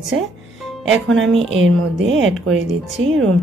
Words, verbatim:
এখন আমি এর মধ্যে অ্যাড করে দিচ্ছি রুম